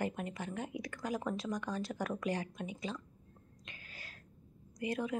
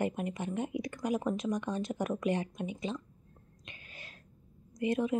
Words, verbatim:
Try பண்ணி பாருங்கள். இதுக்கு மேலே கொஞ்சமாக காஞ்ச கருவேப்பிலை ஆட் பண்ணிக்கலாம். வேறொரு